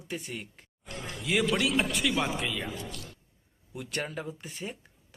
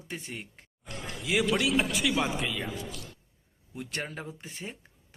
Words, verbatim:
করতে শেখ। ये बड़ी अच्छी बात कही आप। উচ্চারণটা করতে শেখ।